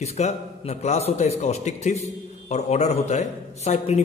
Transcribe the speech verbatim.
किसका? ना क्लास होता है इसका ऑस्टिक थीव्स और ऑर्डर होता है साइप्रिनी